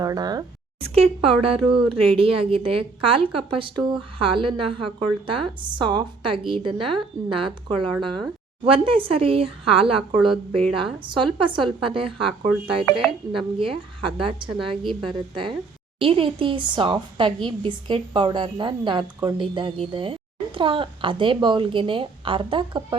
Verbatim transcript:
Biscuit powder ready ಆಗಿದೆ. ಕಾಲು ಕಪ್ಪಷ್ಟು ಹಾಲನ್ನು ಹಾಕೊಳ್ತಾ ಸಾಫ್ಟಾಗಿ ಇದನ್ನು ನಾದ್ಕೊಳ್ಳೋಣ. ಒಂದೇ ಸರಿ ಹಾಲು ಹಾಕೊಳ್ಳೋದು ಬೇಡ, ಸ್ವಲ್ಪ ಸ್ವಲ್ಪನೇ ಹಾಕೊಳ್ತಾ ಇದ್ರೆ ನಮಗೆ ಹದ ಚೆನ್ನಾಗಿ ಬರುತ್ತೆ. ಈ ರೀತಿ ಸಾಫ್ಟಾಗಿ ಬಿಸ್ಕೆಟ್ ಪೌಡರ್ನ ನಾದ್ಕೊಂಡಿದ್ದಾಗಿದೆ. ನಂತರ ಅದೇ ಬೌಲ್ಗೆ ಅರ್ಧ ಕಪ್